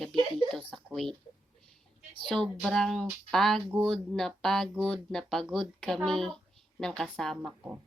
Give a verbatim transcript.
gabi dito sa Kuwait. Sobrang pagod na pagod na pagod kami ng kasama ko.